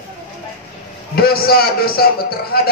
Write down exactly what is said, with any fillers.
dosa-dosa terhadap